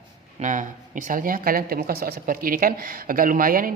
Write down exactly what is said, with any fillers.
Nah, misalnya kalian temukan soal seperti ini kan agak lumayan ini.